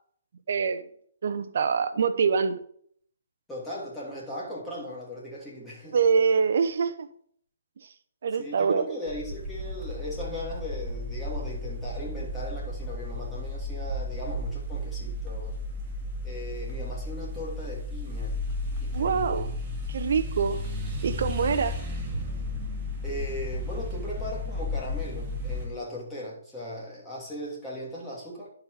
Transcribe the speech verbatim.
eh, nos estaba motivando. Total, total, nos estaba comprando con la tortica chiquita. Sí, pero Sí, está yo creo bueno. que de ahí saqué el- esas ganas de, digamos, de intentar inventar en la cocina. Mi mamá también hacía, digamos, muchos ponquecitos. Eh, mi mamá hacía una torta de piña ¡Wow! increíble. ¡Qué rico! ¿Y cómo era? Eh, bueno, tú preparas como caramelo en la tortera. O sea, haces, calientas el azúcar